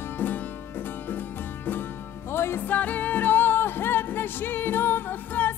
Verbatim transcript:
Oy sariro het neshinom